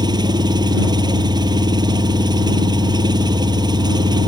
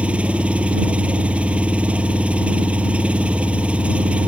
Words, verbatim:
(no speech)